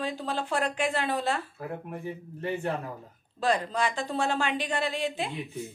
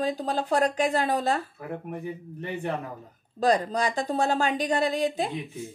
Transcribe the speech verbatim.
तुम्हाला फरक काय जाणवला? फरक म्हणजे लय जाणवला. बर, मग आता तुम्हाला मांडी घालायला येते? येते.